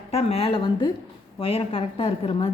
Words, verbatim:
மேலே வந்து உயரம் கரெக்டாக இருக்கிற மாதிரி